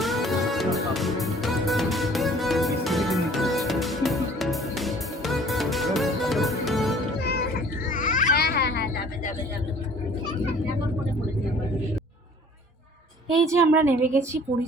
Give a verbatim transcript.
এই যে আমরা নেমে গেছি পুরী